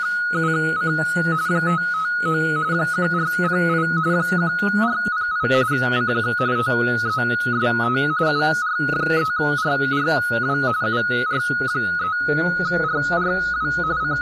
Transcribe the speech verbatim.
eh, el hacer el cierre, eh, el hacer el cierre de ocio nocturno. Precisamente los hosteleros abulenses han hecho un llamamiento a la responsabilidad. Fernando Alfayate es su presidente. Tenemos que ser responsables nosotros como